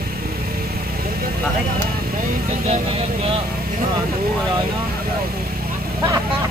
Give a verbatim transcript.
Bakit? Ano, wala na.